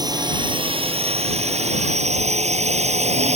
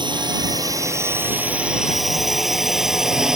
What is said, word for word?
(no speech)